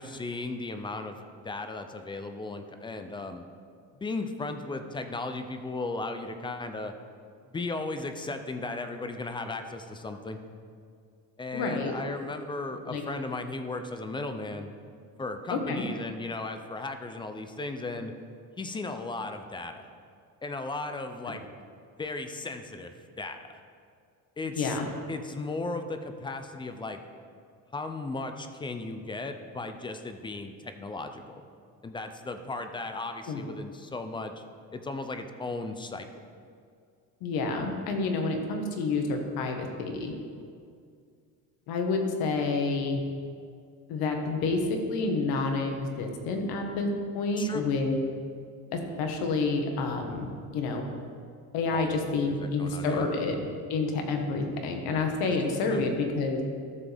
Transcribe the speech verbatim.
seeing the amount of data that's available and and um, being friends with technology people will allow you to kind of be always accepting that everybody's going to have access to something. And right. I remember a like, friend of mine, he works as a middleman for companies okay. and, you know, as for hackers and all these things. And he's seen a lot of data and a lot of like very sensitive data. It's, yeah. it's more of the capacity of like, how much can you get by just it being technological? And that's the part that obviously mm-hmm. within so much, it's almost like its own cycle. Yeah. And, you know, when it comes to user privacy, I would say that's basically non-existent at this point sure. with especially, um, you know, A I just being inserted into everything. And I say inserted because